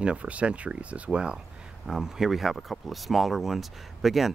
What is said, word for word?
you know, for centuries as well. Um, here we have a couple of smaller ones, but again,